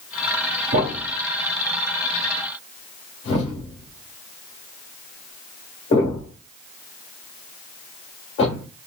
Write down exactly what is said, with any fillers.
(no speech)